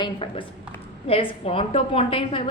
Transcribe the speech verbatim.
fibrers. There is frontopontine fiber.